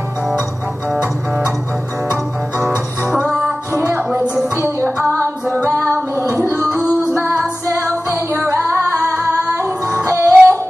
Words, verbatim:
I can't wait to feel your arms around me, lose myself in your eyes.